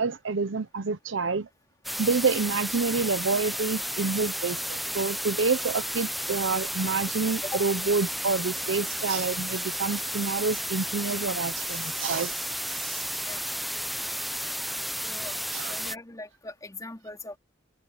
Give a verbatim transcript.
Charles Edison as a child built the imaginary laboratories in his basement. So today's uh, kids they are imagining robots or the space travel may become tomorrow's engineers or astronauts, right? Yes. So I have like uh, examples of